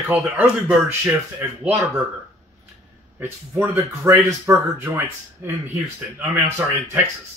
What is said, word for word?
called the Early Bird Shift at Whataburger. It's one of the greatest burger joints in Houston. I mean, I'm sorry, in Texas.